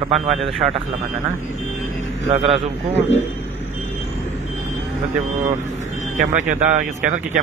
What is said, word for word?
بان باندې د شاټ اخلم کنه لږ راځم کوم د کیمرا کې دا سکینر کې